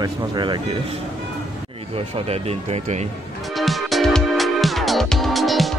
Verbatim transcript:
It smells very like this. We do a shot that day in twenty twenty.